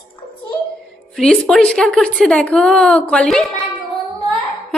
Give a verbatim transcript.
fridge পরিষ্কার করছে দেখো কলি